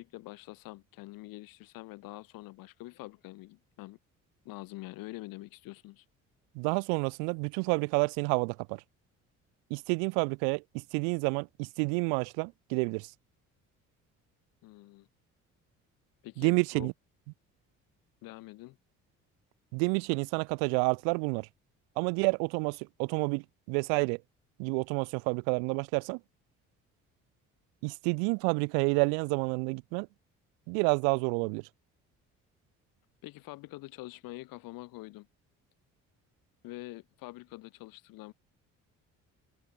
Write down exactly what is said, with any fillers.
başlasam, kendimi geliştirsem ve daha sonra başka bir fabrikaya mı gitmem lazım yani? Öyle mi demek istiyorsunuz? Daha sonrasında bütün fabrikalar seni havada kapar. İstediğin fabrikaya, istediğin zaman, istediğin maaşla gidebilirsin. Hmm. Peki Demir bu çeliğin, devam edin. demir çeliğin sana katacağı artılar bunlar. Ama diğer otomasyon, otomobil vesaire gibi otomasyon fabrikalarında başlarsan istediğin fabrikaya ilerleyen zamanlarında gitmen biraz daha zor olabilir. Peki fabrikada çalışmayı kafama koydum. Ve fabrikada çalıştırılan